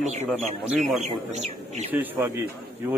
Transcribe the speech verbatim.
ಕೂಡ ನಾನು ಮನವಿ ಮಾಡಿಕೊಳ್ತೇನೆ. ವಿಶೇಷವಾಗಿ ಯುವ